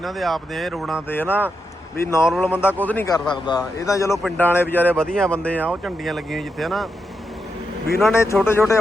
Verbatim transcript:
ਇਹਨਾਂ ਦੇ ਆਪਦੇ ਰੋਡਾਂ ਤੇ ਨਾ ਵੀ ਨਾਰਮਲ ਬੰਦਾ ਕੁਝ ਨਹੀਂ ਕਰ ਸਕਦਾ। ਇਹ ਤਾਂ ਚਲੋ ਪਿੰਡਾਂ ਵਾਲੇ ਵਿਚਾਰੇ ਵਧੀਆ ਬੰਦੇ ਆ, ਉਹ ਝੰਡੀਆਂ ਲੱਗੀਆਂ ਜਿੱਥੇ ਨਾ ਵੀ ਉਹਨਾਂ ਨੇ ਛੋਟੇ ਛੋਟੇ